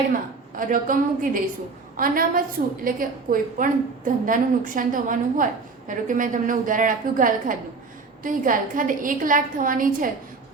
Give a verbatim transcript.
રકમ મૂકી દઈશું. અનામત શું એટલે કે કોઈ પણ ધંધાનું નુકસાન થવાનું હોય, ધારો કે મેં તમને ઉદાહરણ આપ્યું ગાલખાદનું, તો એ ગાલખાદ એક લાખ થવાની છે